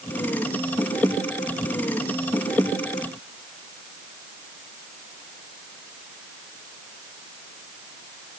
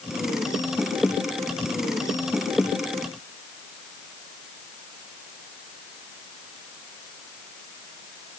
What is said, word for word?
(no speech)